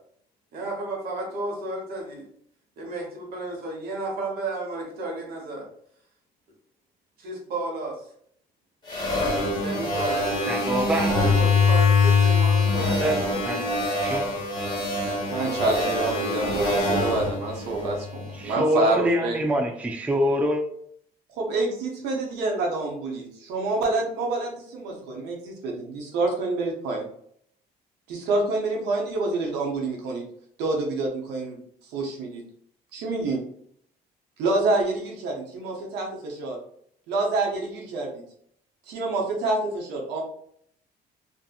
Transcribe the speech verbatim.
یه نفر با فقط تو سوال زدی، یه مهدی بود بنویسه، یه نفر به امریکا تارگت نزد. چیز بالاست. من چالش میدم من صحبت کنم. من فرق مالکی شورون. خب اگزییت بده دیگه، اینقدر آمبولید. شما بلد ما بلد نیستیم بازی کنیم. اگزییت بدین، دیسکارد کنین برید پایین. دیسکارد کنین برید پایین دیگه، بازی دارید آمبولی میکنید. داد و بیداد میکنین، فوش میدید. چی میگین؟ لازرگری گیر کردید. تیم مافیا تحت فشار. لازرگری گیر کردید. تیم مافیا تحت فشار. آ